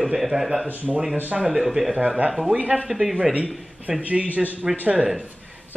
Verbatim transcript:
A bit about that this morning and sung a little bit about that, but we have to be ready for Jesus' return.